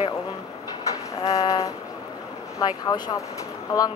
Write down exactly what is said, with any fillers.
on uh, like house shop along